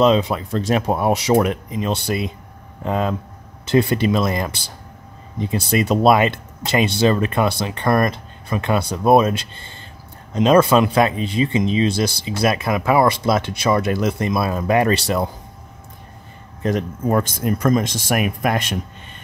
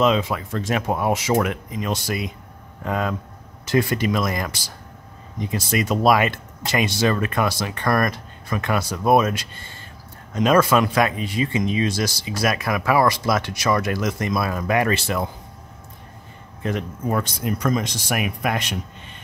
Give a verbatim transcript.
low. If, like, for example, I'll short it, and you'll see um, two hundred fifty milliamps. You can see the light changes over to constant current from constant voltage. Another fun fact is you can use this exact kind of power supply to charge a lithium-ion battery cell, because it works in pretty much the same fashion.